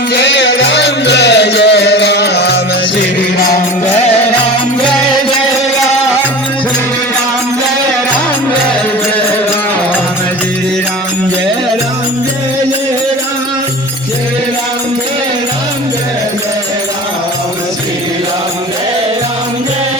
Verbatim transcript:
Jai Ram Jai Jai Ram Shri Ram Jai Ram Jai Jai Ram Shri Ram Jai Ram Jai Jai Ram Shri Ram Jai Ram Jai Jai Ram Jai Ram Jai Ram Jai Jai Ram Shri Ram Jai Ram Jai